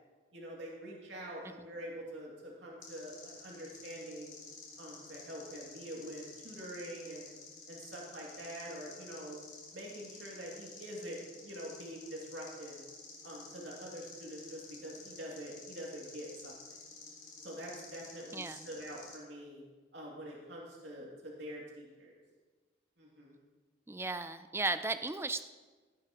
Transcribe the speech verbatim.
You know, they reach out and we're able to, to come to an understanding um, to help him, be it with tutoring and, and stuff like that, or, you know, making sure that he isn't, you know, being disruptive um, to the other students just because he doesn't, he doesn't get something. So that's definitely yeah. stood out for me uh, when it comes to, to their teachers. Mm-hmm. Yeah, yeah, that English